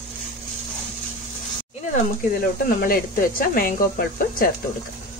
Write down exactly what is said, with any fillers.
ഇനി നമുക്ക് ഇതിലോട്ട് നമ്മൾ എടുത്തു വെച്ച മാംഗോ പൾപ്പ് ചേർത്ത് കൊടുക്കാം.